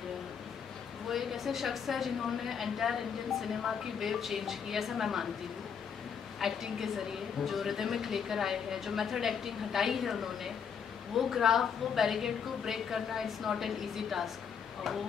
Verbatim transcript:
वो एक ऐसे शख्स है जिन्होंने एंटायर इंडियन सिनेमा की वेव चेंज की, ऐसा मैं मानती हूँ। एक्टिंग के ज़रिए जो रिदमिक लेकर आए हैं, जो मेथड एक्टिंग हटाई है उन्होंने, वो ग्राफ, वो बैरिकेड को ब्रेक करना it's not an easy task. और वो